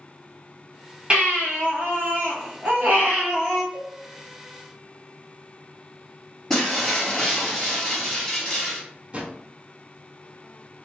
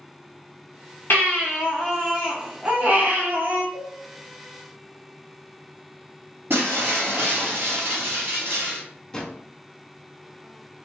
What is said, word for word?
(no speech)